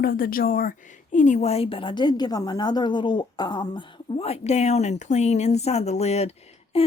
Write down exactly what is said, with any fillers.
of the jar anyway, but I did give them another little um, wipe down and clean inside the lid.